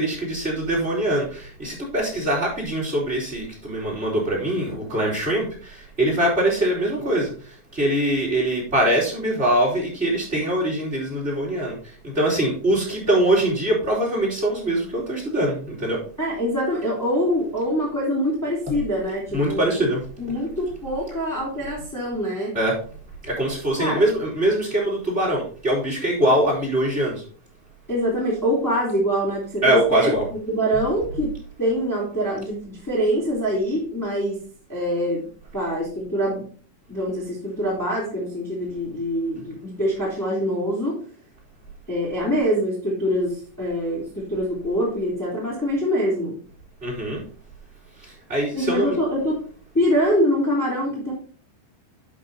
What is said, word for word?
característica de ser do Devoniano. E se tu pesquisar rapidinho sobre esse que tu me mandou pra mim, o Clam Shrimp, ele vai aparecer a mesma coisa. Que ele, ele parece um bivalve e que eles têm a origem deles no Devoniano. Então, assim, os que estão hoje em dia provavelmente são os mesmos que eu estou estudando, entendeu? É, exatamente. Ou, ou uma coisa muito parecida, né? Tipo, muito parecida. Muito pouca alteração, né? É. É como se fossem é. o mesmo, mesmo esquema do tubarão, que é um bicho que é igual há milhões de anos. Exatamente, ou quase igual, né? Porque você é, ou quase igual. O tubarão, que tem altera... diferenças aí, mas é, pá, a estrutura... vamos dizer assim, estrutura básica, no sentido de, de, de peixe cartilaginoso, é, é a mesma, estruturas, é, estruturas do corpo e etcétera, basicamente o mesmo. Uhum. Aí, se eu, não... eu, tô, eu tô pirando num camarão que tá